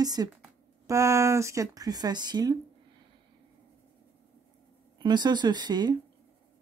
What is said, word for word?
C'est pas ce qu'il y a de plus facile. Mais ça se fait.